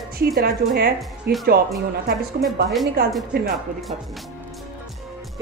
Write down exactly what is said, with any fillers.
अच्छी तरह जो है ये चॉप नहीं होना था। अब इसको मैं बाहर निकालती हूँ तो फिर मैं आपको दिखाती हूँ।